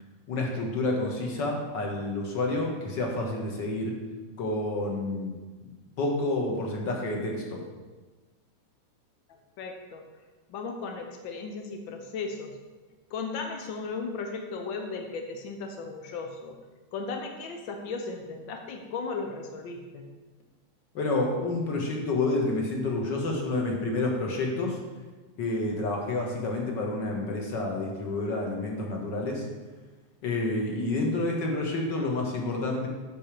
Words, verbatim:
una estructura concisa al usuario que sea fácil de seguir con poco porcentaje de texto. Perfecto. Vamos con experiencias y procesos. Contame sobre un proyecto web del que te sientas orgulloso. Contame qué desafíos enfrentaste y cómo los resolviste. Bueno, un proyecto web del que me siento orgulloso es uno de mis primeros proyectos que trabajé básicamente para una empresa distribuidora de alimentos naturales. Eh, y dentro de este proyecto lo más importante